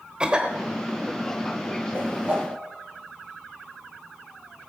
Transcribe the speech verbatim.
(no speech)